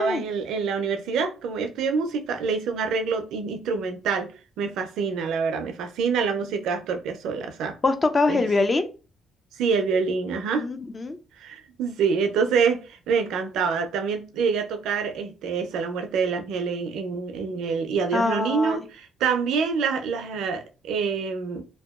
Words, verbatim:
En, en la universidad, como yo estudié música, le hice un arreglo in- instrumental. Me fascina, la verdad, me fascina la música de Astor Piazzolla, o sea, ¿Vos tocabas el es, violín? sí, el violín, ajá. Ujú. Sí, entonces me encantaba. También llegué a tocar este, esa, La muerte del ángel en, en, en el Y adiós Nonino. Ay, También las, las, eh,